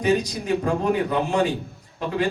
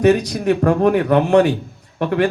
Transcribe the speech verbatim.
తెరిచింది ప్రభువుని రమ్మని. ఒక